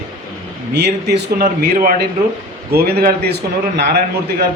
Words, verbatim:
మీరు తీసుకున్నారు, మీరు వాడినరు, గోవింద్ గారు తీసుకున్నారు, నారాయణమూర్తి గారు